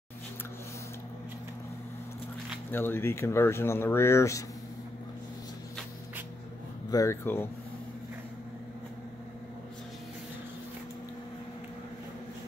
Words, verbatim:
L E D conversion on the rears. Very cool.